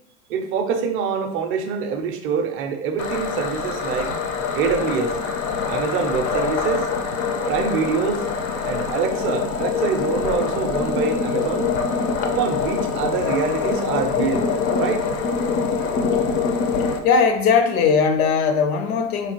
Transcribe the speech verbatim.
It focusing on foundational every store and everything services like A W S, Amazon Web Services, Prime Videos, and Alexa. Alexa is also owned by Amazon, upon which other realities are built, right? Yeah, exactly. And uh, the one more thing